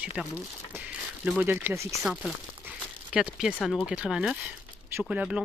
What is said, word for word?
super bon. Le modèle classique simple, quatre pièces à un euro quatre-vingt-neuf. Chocolat blanc